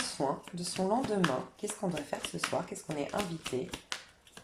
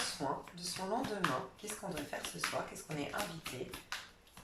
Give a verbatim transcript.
soin de son lendemain. Qu'est-ce qu'on doit faire ce soir? Qu'est-ce qu'on est invité?